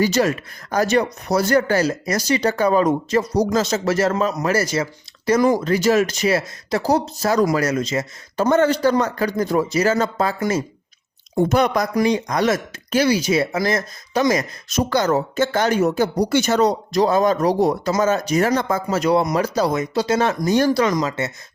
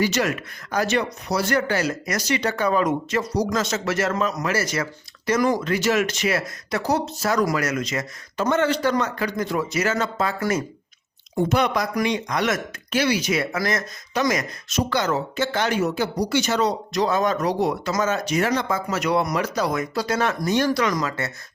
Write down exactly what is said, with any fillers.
Result આ જે ફોઝેટાઇલ એંસી ટકાવાળું જે ફૂગનાશક બજારમાં મળે છે તેનું રિઝલ્ટ છે તે ખૂબ સારું મળેલું છે। તમારા વિસ્તારમાં ખેડૂત મિત્રો જીરાના પાકની ઊભા પાકની હાલત કેવી છે અને તમે સુકારો કે કાળીઓ કે ભૂકીછારો જો આવા રોગો તમારા જીરાના પાકમાં જોવા મળતા હોય તો તેના નિયંત્રણ માટે